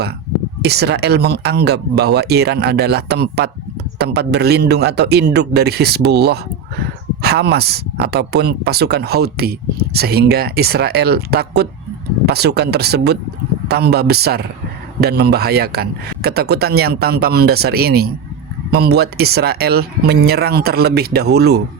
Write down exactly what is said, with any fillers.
Israel menganggap bahwa Iran adalah tempat tempat berlindung atau induk dari Hizbullah, Hamas ataupun pasukan Houthi, sehingga Israel takut pasukan tersebut tambah besar dan membahayakan. Ketakutan yang tanpa mendasar ini membuat Israel menyerang terlebih dahulu